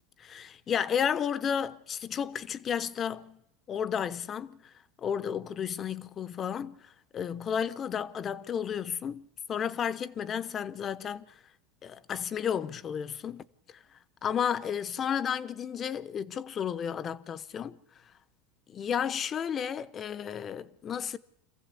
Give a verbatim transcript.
Ya eğer orada işte çok küçük yaşta oradaysan, orada okuduysan ilkokul falan e, kolaylıkla da adapte oluyorsun. Sonra fark etmeden sen zaten e, asimile olmuş oluyorsun. Ama e, sonradan gidince e, çok zor oluyor adaptasyon. Ya şöyle e, nasıl?